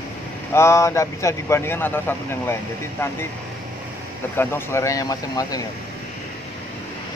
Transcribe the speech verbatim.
Tidak uh, bisa dibandingkan antara satu yang lain. Jadi nanti tergantung seleranya masing-masing ya.